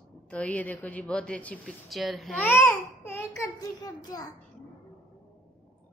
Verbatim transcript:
तो ये देखो जी बहुत ही अच्छी पिक्चर है।